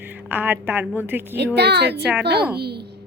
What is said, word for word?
আর তার মধ্যে কি হয়েছে জানো?